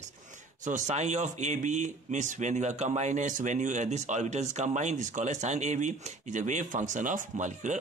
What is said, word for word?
So psi of A B means when you are combined, when you uh, this orbitals combine, this is called as sin A B, is a wave function of molecular